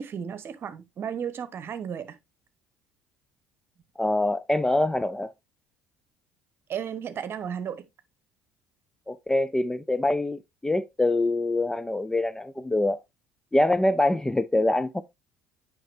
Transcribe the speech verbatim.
phí nó sẽ khoảng bao nhiêu cho cả hai người ạ? Ờ, em ở Hà Nội hả? Em, em hiện tại đang ở Hà Nội. Ok, thì mình sẽ bay direct từ Hà Nội về Đà Nẵng cũng được. Giá vé máy bay thì thực sự là anh thấp